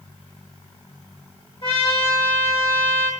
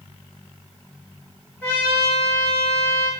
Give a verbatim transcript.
(no speech)